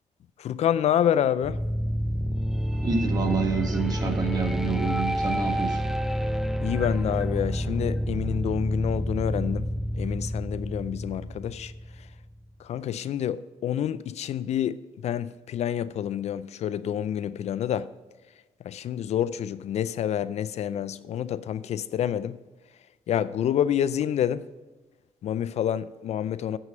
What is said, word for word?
Furkan ne haber abi? İyidir vallahi ya, özledim, dışarıdan geldim, yoruldum. Sen ne yapıyorsun? İyi ben de abi ya. Şimdi Emin'in doğum günü olduğunu öğrendim. Emin sen de biliyorsun bizim arkadaş. Kanka şimdi onun için bir ben plan yapalım diyorum. Şöyle doğum günü planı da. Ya şimdi zor çocuk ne sever ne sevmez onu da tam kestiremedim. Ya gruba bir yazayım dedim. Mami falan Muhammed ona